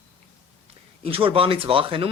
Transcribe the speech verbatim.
In Shor Banitz Wache